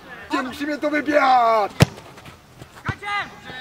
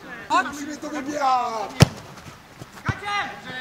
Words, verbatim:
Musimy to wybijać!